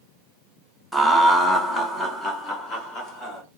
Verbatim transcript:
(no speech)